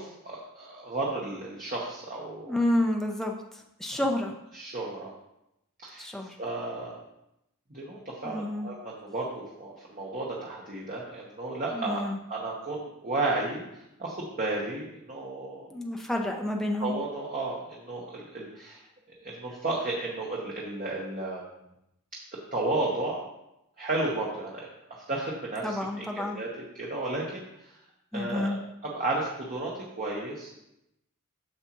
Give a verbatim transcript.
أ غَرّ ال الشخص أو إمم، بالضبط، الشهرة. الشهرة. الشهرة. ف دي نقطة فعلًا اهم. مهمة إنه برضه في م في الموضوع ده تحديدًا، إنه لأ، إمم. أنا أكون واعي، آخُد بالي إنه نفرّق ما بينهم. التواضع آه، إنه ال ال إنه الف أ إنه ال ال ال آمم، التواضع حلو برضه، يعني أفتخر بنَفْسي طبعًا، طبعًا. بإنجازاتي بكده، ولكن آآ، اهم. أبقى عارف قدراتي كويس